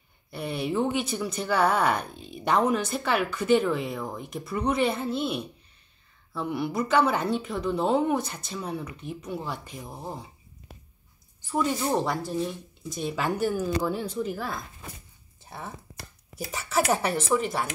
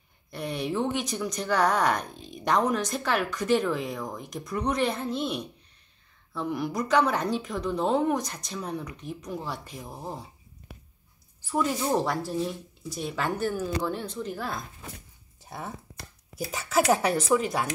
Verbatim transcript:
에, 여기 지금 제가 나오는 색깔 그대로예요. 이렇게 불그레하니 어, 물감을 안 입혀도 너무 자체만으로도 이쁜 것 같아요. 소리도 완전히 이제 만든 거는 소리가 자 이게 탁 하잖아요. 소리도 안